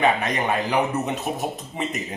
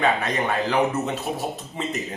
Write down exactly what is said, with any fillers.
แบบไหนอย่างไรเราดูกันครบๆทุกมิติเลย